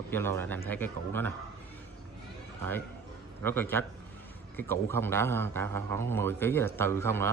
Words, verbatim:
Zalo là em thấy cái củ đó nè. Đấy, rất là chắc. Cái củ không đã cả khoảng mười ký là từ không nữa.